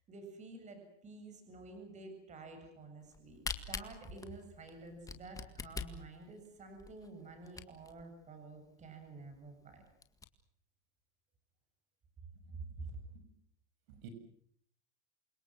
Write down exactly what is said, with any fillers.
They feel at peace knowing they tried honestly. That inner silence, that calm mind is something money or power can never buy.